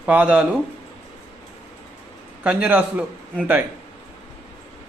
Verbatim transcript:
పాదాలు కన్యరాశిలో ఉంటాయి.